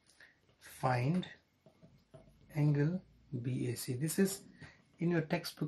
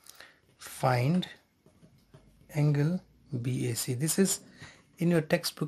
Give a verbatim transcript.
Find angle B A C. This is in your textbook